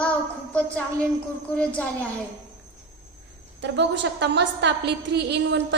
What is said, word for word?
खूपच चांगले कुरकुरीत झाले आहे. तर बघू शकता मस्त आपली थ्री इन वन